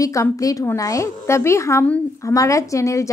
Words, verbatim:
भी कंप्लीट होना है, तभी हम हमारा चैनल